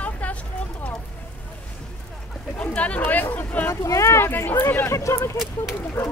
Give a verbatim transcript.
Auf da Strom drauf. Um dann eine neue Gruppe zu organisieren.